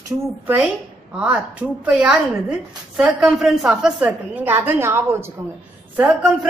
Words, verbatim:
two pi r. two pi r is circumference of a circle. நீங்க அத ஞாபகம் வச்சுக்கோங்க. circumference